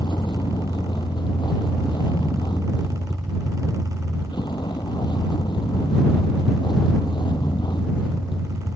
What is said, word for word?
(no speech)